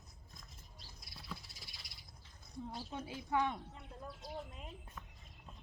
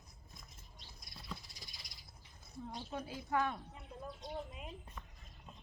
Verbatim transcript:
เอาคนอีพัง